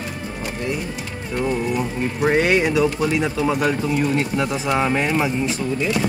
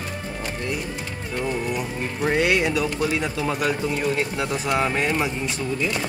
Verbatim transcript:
Okay. So, we pray and hopefully na tumagal tong unit na to sa amin, maging sulit.